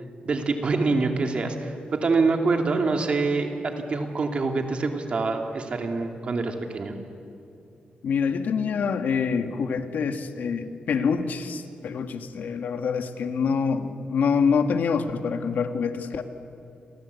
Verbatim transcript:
del tipo de niño que seas. Pero también me acuerdo, no sé a ti qué, ju- con qué juguetes te gustaba estar en cuando eras pequeño. Mira, yo tenía eh, juguetes, eh, peluches, peluches. Eh, la verdad es que no, no, no teníamos pues para comprar juguetes caros.